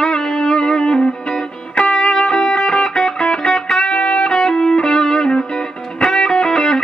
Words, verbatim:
(no speech)